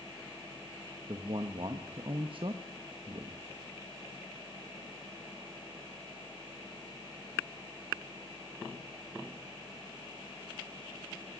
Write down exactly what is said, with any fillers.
Does one want to own stuff? Yeah.